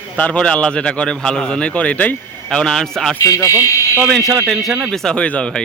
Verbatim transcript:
তারপরে আল্লাহ যেটা করে ভালোর জন্যই করে, এটাই। এখন আসছেন যখন, তবে ইনশাল্লাহ টেনশনে ভিসা হয়ে যাবে ভাই।